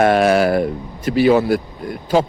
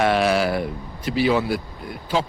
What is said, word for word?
uh, to be on the top